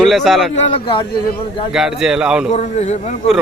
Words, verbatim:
చాలంట గాడి చేసే గాడి చేయాలి. అవును.